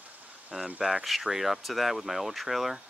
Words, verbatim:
and then back straight up to that with my old trailer.